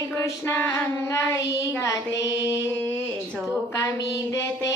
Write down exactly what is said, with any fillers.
कृष्ण अंगाई गाते, झोका मी देते